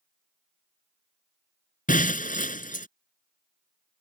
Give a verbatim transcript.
(no speech)